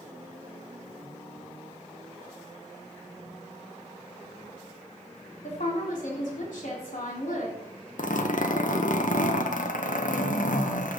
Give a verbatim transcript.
The farmer was in his woodshed sawing wood.